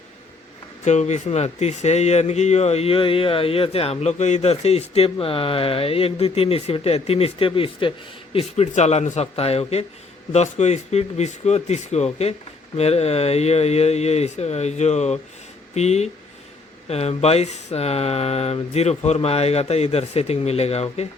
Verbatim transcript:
चौबीसमा तीस है, यानी कि यो यो यो चाहिँ हम लोग को इधर से स्टेप एक दुई तीन स्पीड तीन स्टेप स्पीड चलाना सकता है। ओके, दस को स्पीड, बीस को, तीस को। ओके, मेरे ये ये ये जो पी बाईस जीरो फोर में आएगा तो इधर सेटिंग मिलेगा। ओके।